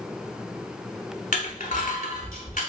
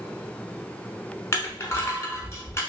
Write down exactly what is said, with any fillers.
(no speech)